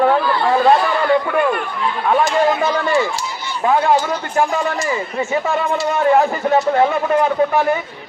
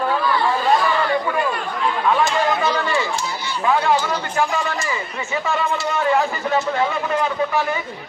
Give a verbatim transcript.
వ్యాపారాలు ఎప్పుడు అలాగే ఉండాలని, బాగా అభివృద్ధి చెందాలని శ్రీ సీతారాముల వారి ఆశీస్సులు ఎల్లప్పుడూ వారికి ఉండాలి.